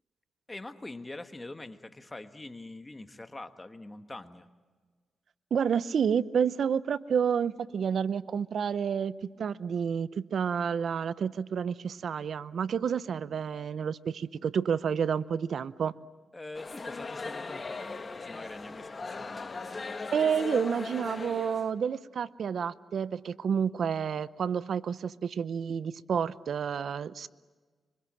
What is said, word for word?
Ehi, ma quindi alla fine domenica che fai? Vieni, vieni in ferrata, vieni in montagna? Guarda, sì, pensavo proprio infatti di andarmi a comprare più tardi tutta la- l'attrezzatura necessaria. Ma che cosa serve nello specifico? Tu che lo fai già da un po' di tempo. Eh, scusa, ti sto brutto un po', così magari andiamo in escursione. E io immaginavo delle scarpe adatte perché comunque quando fai questa specie di, di sport, eh,